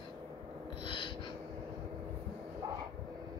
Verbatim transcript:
(no speech)